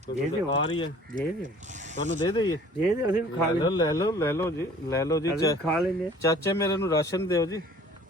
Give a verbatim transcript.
ਦੇ ਦੇ ਆ ਰਹੀ ਹੈ ਦੇ ਦੇ ਤੁਹਾਨੂੰ ਦੇ ਦੇਈਏ ਦੇ ਦੇ ਅਸੀਂ ਖਾ ਲੈ ਲੈ ਲਓ ਲੈ ਲਓ ਜੀ ਲੈ ਲਓ ਜੀ ਖਾ ਲੈਨੇ ਚਾਚੇ ਮੇਰੇ ਨੂੰ ਰਾਸ਼ਨ ਦਿਓ ਜੀ